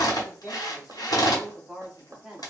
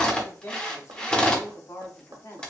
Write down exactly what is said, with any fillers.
His death was scheduled to borrow some defense.